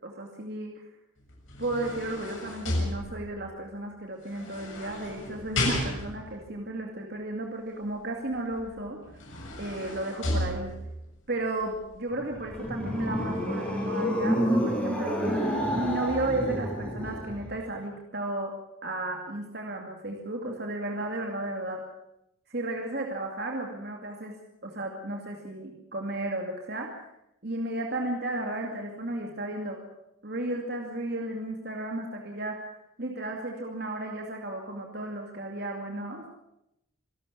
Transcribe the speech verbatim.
O sea, sí puedo decir orgullosamente que no soy de las personas que lo tienen todo el día. De hecho, soy una persona que siempre lo estoy perdiendo porque como casi no lo uso, eh, lo dejo por ahí. Pero yo creo que por eso también me da más todavía. Por ejemplo, mi novio es de las personas que neta es adicto a Instagram o Facebook. O sea, de verdad, de verdad, de verdad. Si regresa de trabajar, lo primero que hace es, o sea, no sé si comer o lo que sea, y inmediatamente agarrar el teléfono y está viendo Reel tras Reel en Instagram hasta que ya literal se echó una hora y ya se acabó como todos los que había buenos.